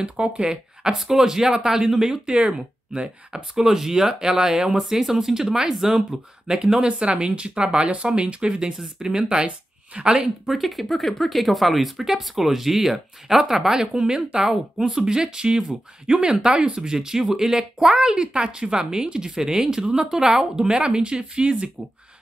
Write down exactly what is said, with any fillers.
qualquer. A psicologia, ela tá ali no meio termo, né? A psicologia, ela é uma ciência no sentido mais amplo, né? Que não necessariamente trabalha somente com evidências experimentais. Além, por que, por que, por que que eu falo isso? Porque a psicologia, ela trabalha com o mental, com o subjetivo. E o mental e o subjetivo, ele é qualitativamente diferente do natural, do meramente físico.